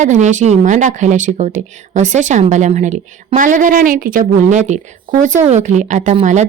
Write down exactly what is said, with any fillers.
धन्याशी इमान राखायला शिकवते, असे शांबाला म्हणाली. मालाधाराने तिच्या बोलण्यातील खोच ओळखली. आता मालाधार